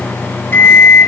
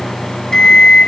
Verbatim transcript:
(no speech)